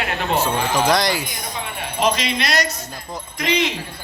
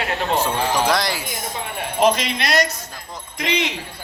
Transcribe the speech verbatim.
So ito guys. Okay, next. three.